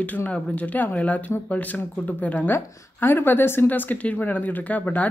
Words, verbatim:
அப்படின்னு சொல்லிட்டு அவங்க எல்லாத்தையுமே பல்சனுக்கு கூப்பிட்டு போயிடுறாங்க. அங்கிட்டு பார்த்தா சின்ராஸ்க்கு ட்ரீட்மெண்ட் நடந்துகிட்டு இருக்கா. அப்போ